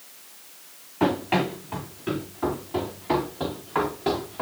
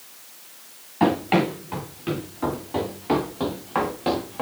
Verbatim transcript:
(no speech)